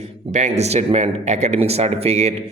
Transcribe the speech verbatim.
bank statement, academic certificate,